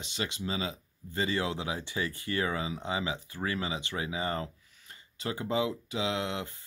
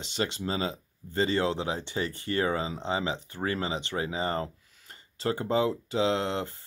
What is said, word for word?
a six minute video that I take here, and I'm at three minutes right now. Took about uh,